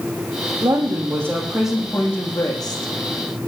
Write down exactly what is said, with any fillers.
London was our present point of rest.